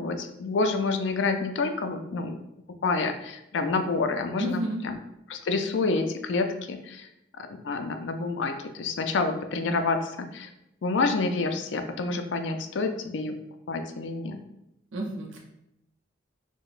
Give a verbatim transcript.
Его же можно играть не только вот, ну, покупая прям наборы, а можно Мгм. прям просто рисуя эти клетки а, на, на- на бумаге. То есть сначала потренироваться в бумажной версии, а потом уже понять, стоит тебе ее покупать или нет. Мгм.